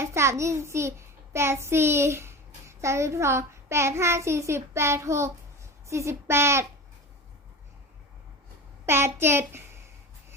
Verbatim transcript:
ดสามยี่สิบสี่แปดสี่สามสิบสองแปดห้าสี่สิบแปดหกสี่สิบแปดแปดเจ็ด